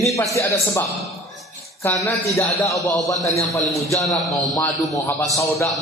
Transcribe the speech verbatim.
Ini pasti ada sebab. Karena tidak ada obat-obatan yang paling mujarab, mau madu, mau habas sauda,